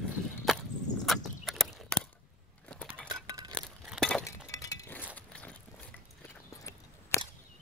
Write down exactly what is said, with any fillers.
(no speech)